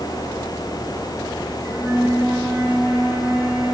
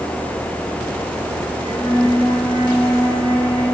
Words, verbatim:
(no speech)